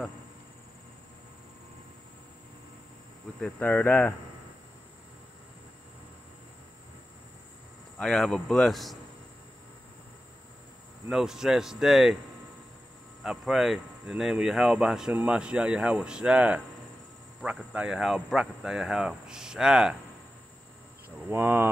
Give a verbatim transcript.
with that third eye. I gotta have a blessed, no stress day. I pray in the name of Yahweh Bahasham Mashiach Yahweh Shai. Brakatah Yahweh, Brakatah Yahweh Shai. Shalom.